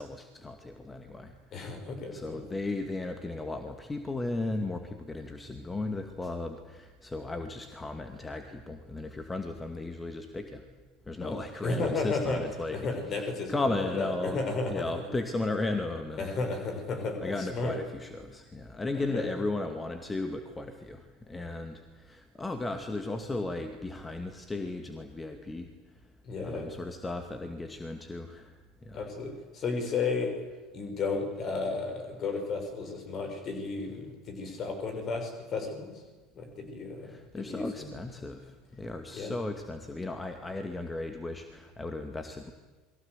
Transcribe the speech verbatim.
list comp tables anyway. Okay. So they, they end up getting a lot more people in, more people get interested in going to the club. So I would just comment and tag people. And then if you're friends with them, they usually just pick you. There's no like random system. It's like comment, and I'll, you know, pick someone at random. And I got into quite a few shows. Yeah, I didn't get into everyone I wanted to, but quite a few. And oh gosh, so there's also like behind the stage and like V I P, yeah, um, sort of stuff that they can get you into. Yeah. Absolutely. So you say you don't uh, go to festivals as much. Did you did you stop going to fest festivals? Like, did you? Uh, They're did so you expensive. They are yeah. so expensive. You know, I, I at a younger age wish I would have invested